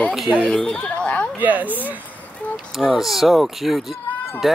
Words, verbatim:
So cute. Yes. Oh, so cute.